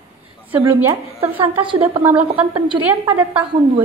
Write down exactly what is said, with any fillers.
Sebelumnya, tersangka sudah pernah melakukan pencurian pada tahun dua